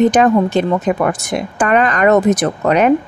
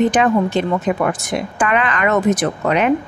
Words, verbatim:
এটা হুমকির মুখে পড়ছে। তারা আরও অভিযোগ করেন,